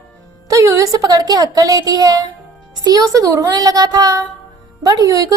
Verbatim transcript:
तो यूयू से पकड़ के हक्का लेती है। सी उसे दूर होने लगा था, बट यूयू को